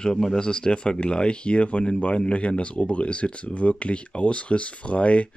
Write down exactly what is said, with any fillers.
Schaut mal, das ist der Vergleich hier von den beiden Löchern. Das obere ist jetzt wirklich ausrissfrei.